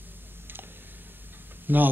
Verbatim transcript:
Now